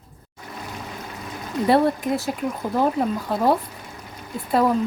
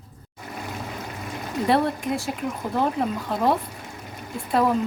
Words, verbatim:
دوت كده شكل الخضار لما خلاص استوى